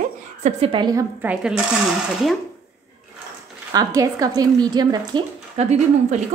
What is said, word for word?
सबसे पहले हम फ्राई कर लेते हैं मूंगफलियाँ। आप गैस का फ्लेम मीडियम रखें, कभी भी मूंगफली को